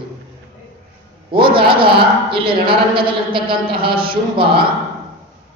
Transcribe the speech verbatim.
ಹೋದಾಗ ಇಲ್ಲಿ ರಣರಂಗದಲ್ಲಿರ್ತಕ್ಕಂತಹ ಶುಂಭ